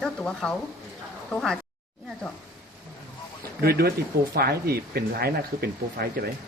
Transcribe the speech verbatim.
เจ้าตัวเขาโทรหาเนี่ยจ้ะโดยด้วยติดโปรไฟล์ที่เป็นไลน์นะคือเป็นโปรไฟล์จะไหน